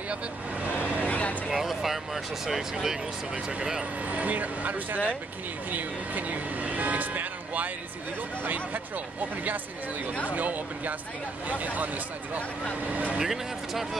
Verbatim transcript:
Of it? Well, the fire marshal said it's illegal, so they took it out. I mean, I understand that, but can you can you can you expand on why it is illegal? I mean, petrol, open gasoline is illegal. There's no open gasoline on this site at all. You're gonna have to talk to the